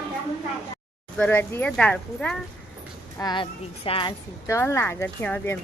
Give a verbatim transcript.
કરવા જઈએ દાળપુરા. દીક્ષા શીતલ આગળથી અમારા બેન